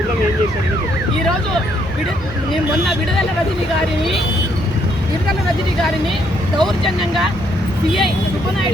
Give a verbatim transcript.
ఈరోజు మొన్న విడుదల రజనీ గారిని విడుదల రజనీ గారిని దౌర్జన్యంగా సిఐ సుబ్బనాయుడు